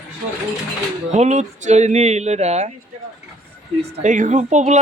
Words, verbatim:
হলুদ নীল, এটা খুব পপুলার।